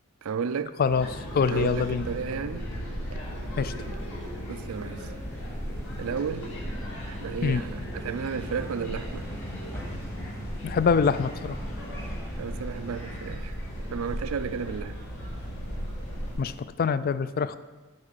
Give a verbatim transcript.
اقول لك خلاص قول لي، اقول يلا لك بينا. الطريقه يعني. قشطة. بص يا ريس، الاول هي امم هتعملها بالفراخ ولا اللحمه؟ بحبها باللحمة بصراحة. انا بس بحبها بالفراخ. انا ما عملتهاش قبل كده باللحمه. مش بقتنع بيها بالفراخ.